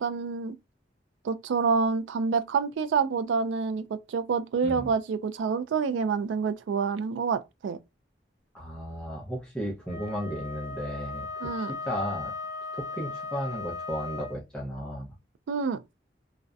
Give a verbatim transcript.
음, 너처럼 담백한 피자보다는 이것저것 음. 올려가지고 자극적이게 만든 걸 좋아하는 것 같아. 아, 혹시 궁금한 게 있는데, 그 응, 피자 토핑 추가하는 거 좋아한다고 했잖아. 응.